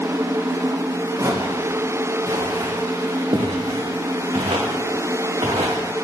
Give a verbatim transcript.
(no speech)